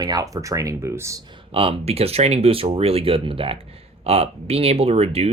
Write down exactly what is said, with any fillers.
out for training boosts, um, because training boosts are really good in the deck. Uh, being able to reduce